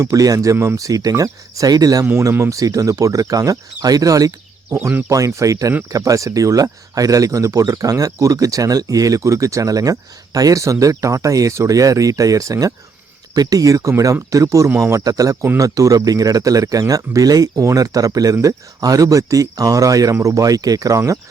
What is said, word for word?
புள்ளி அஞ்சு எம்எம் சீட்டுங்க. சைடில் மூணு எம்எம் சீட் வந்து போட்டிருக்காங்க. Hydraulic one point five ton capacity உள்ள ஹைட்ராலிக் வந்து போட்டிருக்காங்க. குறுக்கு சேனல் ஏழு குறுக்கு சேனலுங்க. டயர்ஸ் வந்து டாடா ஏஸுடைய ரீ டயர்ஸுங்க. பெட்டி இருக்கும் இடம் திருப்பூர் மாவட்டத்தில் குன்னத்தூர் அப்படிங்கிற இடத்துல இருக்காங்க. விலை ஓனர் தரப்பிலிருந்து அறுபத்தி ஆறாயிரம் ரூபாய் கேட்குறாங்க.